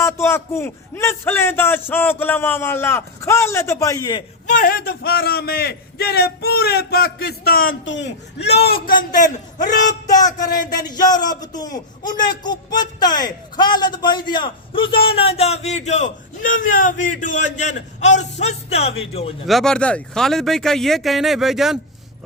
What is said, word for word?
तो आकू नस्लें दा शौक लवावाला खालिद भाईए वाहिद फारा में जेरे पूरे पाकिस्तान तू लोग अंदन रब्ता करें दिन यूरोप तू उन्हें को पता है खालिद भाई दिया रोजाना दा वीडियो नया वीडियो अंजन और सस्ता वीडियो अंजन जबरदस्त। खालिद भाई का ये कहना है भाईजान